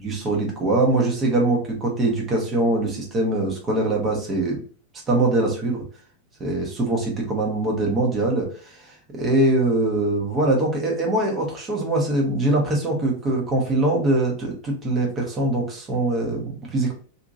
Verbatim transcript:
du solide, quoi. Moi, je sais également que côté éducation, le système euh, scolaire là-bas, c'est, c'est un modèle à suivre. C'est souvent cité comme un modèle mondial. Et euh, voilà, donc, et, et moi, autre chose, moi, c'est- j'ai l'impression que, que- qu'en Finlande, euh, t- toutes les personnes donc, sont euh, physiquement